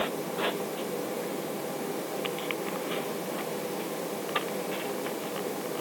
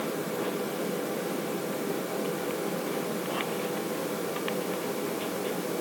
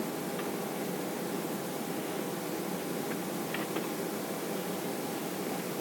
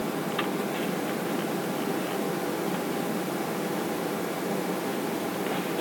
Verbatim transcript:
(no speech)